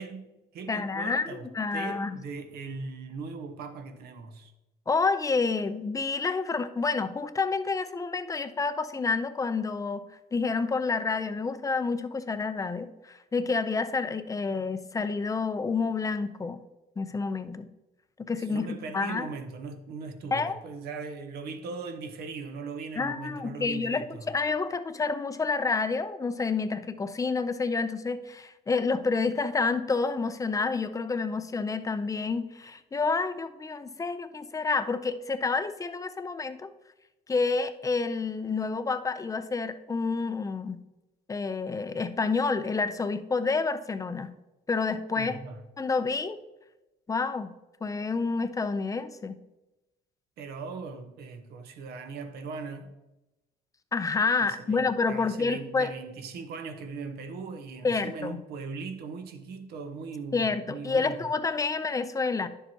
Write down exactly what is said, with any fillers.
¿Qué me cuenta usted Caramba. del nuevo papa que tenemos? Oye, vi las informaciones. Bueno, justamente en ese momento yo estaba cocinando cuando dijeron por la radio, me gustaba mucho escuchar la radio, de que había sal- eh, salido humo blanco en ese momento. Lo que Yo me perdí el significaba. momento, no, no estuve. ¿Eh? Después ya eh, lo vi todo en diferido, no lo vi en el Ah, momento, no ok, lo vi en yo la escuché, directo. a mí me gusta escuchar mucho la radio, no sé, mientras que cocino, qué sé yo, entonces eh, los periodistas estaban todos emocionados y yo creo que me emocioné también. Yo, ay, Dios mío, ¿en serio? ¿Quién será? Porque se estaba diciendo en ese momento que el nuevo papa iba a ser un eh, español, el arzobispo de Barcelona, pero después, Mm. cuando vi, wow, fue un estadounidense. Pero eh, con ciudadanía peruana, Ajá, hace bueno, veinte, pero ¿por hace qué él veinte, fue? veinticinco años que vive en Perú y encima en un Cierto. pueblito muy chiquito, muy, Cierto. muy Y él humilde. estuvo también en Venezuela.